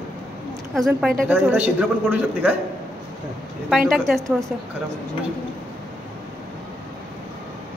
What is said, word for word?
अजून पाणी टाक. थोडं छिद्र पण पडू शकते काय? पाणी टाक जास्त थोडंसं. खराब